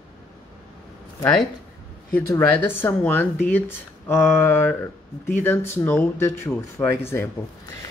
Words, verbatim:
right? He'd rather someone did or didn't know the truth, for example.